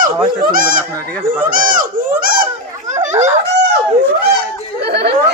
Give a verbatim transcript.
আওয়াজটা শুনবেন আপনারা, ঠিক আছে?